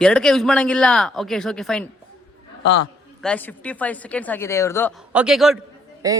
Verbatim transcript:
ಎರಡಕ್ಕೆ ಯೂಸ್ ಮಾಡೋಂಗಿಲ್ಲ. Okay okay fine. ಹಾಂ ಗಾಯ್ಸ್ ಫಿಫ್ಟಿ ಫೈವ್ ಸೆಕೆಂಡ್ಸ್ ಆಗಿದೆ ಇವ್ರದ್ದು. Okay good.